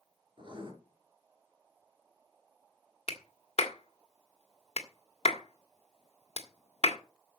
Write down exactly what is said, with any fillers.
(no speech)